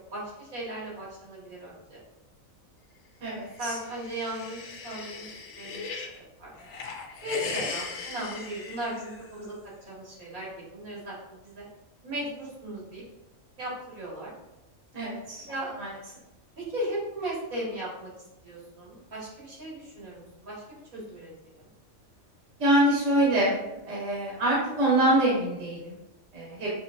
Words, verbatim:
Başka şeylerle başlanabilir önce. Evet. Sen önce yalnızlık söndürmüşsün. Önemli değil. Bunlar bizim kafamıza takacağımız şeyler değil. Bunları zaten bize mecbursunuz deyip yaptırıyorlar. Evet. Ya, maalesef. Peki hep bu mesleği mi yapmak istiyorsun? Başka bir şey düşünür müsün? Başka bir çözüm üretelim. Yani şöyle, e, artık ondan da emin değilim. E, hep